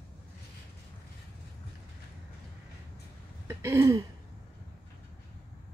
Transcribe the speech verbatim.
(no speech)